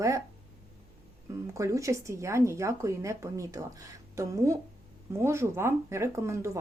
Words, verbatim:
Але колючості я ніякої не помітила. Тому можу вам рекомендувати.